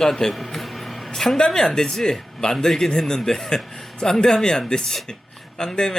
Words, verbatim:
되고 상담이 안 되지. 만들긴 했는데 상담이 안 되지. 상담이